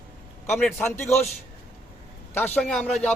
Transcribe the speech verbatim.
Comrade শান্তি ঘোষ, তার সঙ্গে আমরা যাব।